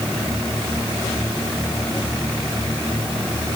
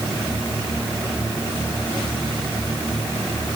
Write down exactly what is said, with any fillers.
(no speech)